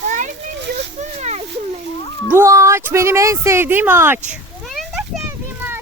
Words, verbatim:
Öğretmenim yosun verdim benim. Bu ağaç benim en sevdiğim ağaç.